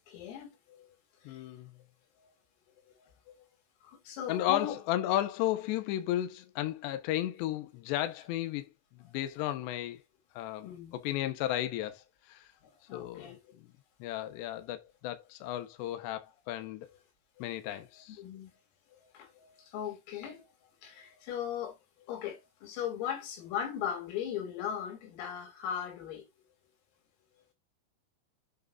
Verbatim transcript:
Okay. Hmm. So and also how? and also few people's and uh, trying to judge me with based on my um, Hmm. opinions or ideas. So Okay. yeah, yeah, that that's also happened many times. Hmm. Okay. So okay. So what's one boundary you learned the hard way?